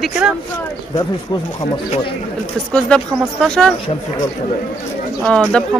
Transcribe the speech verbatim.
دي كده ده فسكوس ب خمستاشر. الفسكوس ده ب خمستاشر. شمس غلطه بقى. اه ده ب